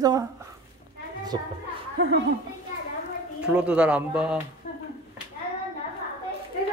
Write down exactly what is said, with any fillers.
수정아. 무섭다. 불러도 날 안 봐.